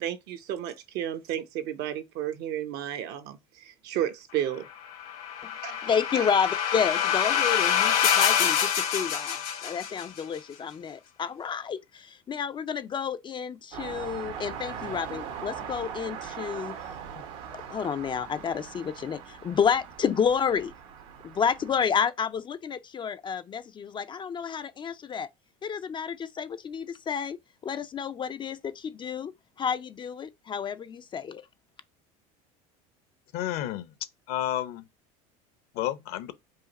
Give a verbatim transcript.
Thank you so much, Kim. Thanks, everybody, for hearing my um, short spill. Thank you, Robin. Yes, go ahead and use the mic and get your food on. That sounds delicious. I'm next. All right. Now we're going to go into, and thank you, Robin. Let's go into, hold on now. I got to see what your name, Black to Glory. Black to Glory. I, I was looking at your uh, message. You was like, I don't know how to answer that. It doesn't matter. Just say what you need to say. Let us know what it is that you do, how you do it, however you say it. Hmm. Um. Well, I'm